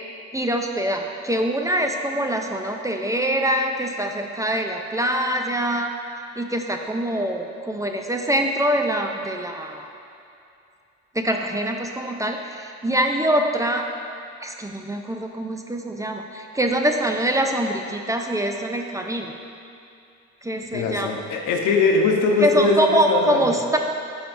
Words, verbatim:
ir a hospedar, que una es como la zona hotelera, que está cerca de la playa y que está como, como en ese centro de la, de la de Cartagena, pues como tal, y hay otra, es que no me acuerdo cómo es que se llama, que es donde están lo de las sombrititas y esto en el camino, que se llama, es que justo, justo que son como, como